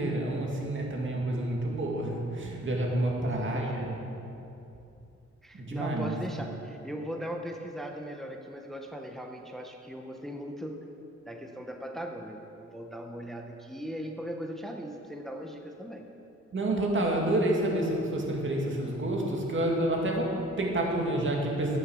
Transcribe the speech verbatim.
Verão, assim, né, também é uma coisa muito boa. Ver uma praia, Não, pode demais. deixar. Eu vou dar uma pesquisada melhor aqui, mas igual eu te falei, realmente eu acho que eu gostei muito da questão da Patagônia. Eu vou dar uma olhada aqui e aí qualquer coisa eu te aviso, pra você me dar umas dicas também. Não, total, eu adorei saber sobre suas preferências, seus gostos, que eu, eu até vou tentar planejar aqui,